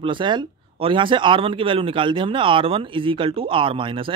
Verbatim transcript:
plus L, और यहाँ से आर वन की वैल्यू निकाल दी हमने, are one is equal to are minus